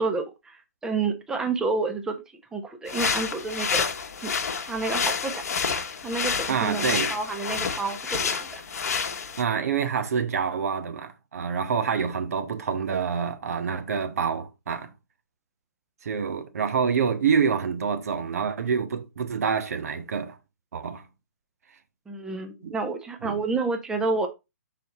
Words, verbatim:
做的，嗯，做安卓我也是做的挺痛苦的，因为安卓的那个，嗯，它那个好复杂，它那个本身啊，的对包含的那个包特别复杂。啊，因为它是 Java 的嘛，啊，然后它有很多不同的啊那个包啊，就然后又又有很多种，然后又不不知道要选哪一个哦，嗯，那我就，啊，嗯我那我觉得我